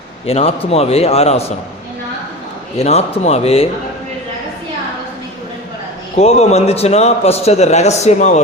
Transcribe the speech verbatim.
என் ஆத்துமாவே ஆராசனம், என் ஆத்துமாவே. கோபம் வந்துச்சுன்னா ஃபர்ஸ்ட் அது ரகசியமா வரும்.